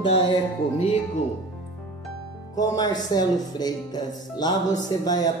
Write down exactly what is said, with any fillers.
É comigo com Marcelo Freitas. Lá você vai aprender